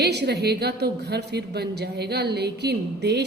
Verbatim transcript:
देश रहेगा तो घर फिर बन जाएगा, लेकिन देश